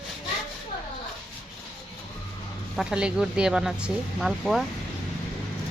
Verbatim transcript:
পাটালি গুড় দিয়ে বানাচ্ছি মালপোয়া।